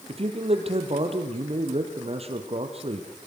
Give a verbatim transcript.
If you can live Ted Bundy, you may lift the Master of Groxley.